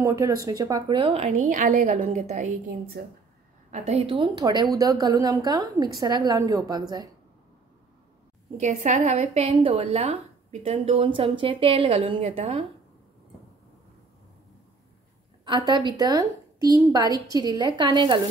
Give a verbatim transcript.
मोठ्यो लसणीच्यो पाकळ्यो आनी आलें घालून घेता एक इंच। आता हितून थोडे उदक घालून आमकां मिक्सराक लावन घेवपाक जाय। गॅसार हांवें पॅन दवरला, भितर दोन चमचे तेल घालून घेता। आता भितर तीन बारीक चिरिल्ले कांदे घालून